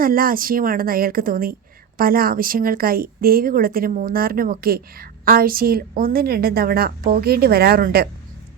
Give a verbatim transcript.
നല്ല ആശയമാണെന്ന് അയാൾക്ക് തോന്നി. പല ആവശ്യങ്ങൾക്കായി ദേവികുളത്തിനും മൂന്നാറിനുമൊക്കെ ആഴ്ചയിൽ ഒന്നും രണ്ടും തവണ പോകേണ്ടി വരാറുണ്ട്.